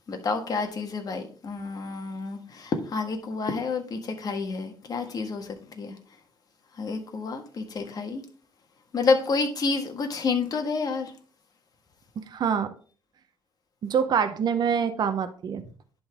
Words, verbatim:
बताओ क्या चीज़ है भाई? आगे कुआं है और पीछे खाई है, क्या चीज़ हो सकती है? आगे कुआं पीछे खाई, मतलब कोई चीज़, कुछ हिंट तो दे यार। हाँ, जो काटने में काम आती है।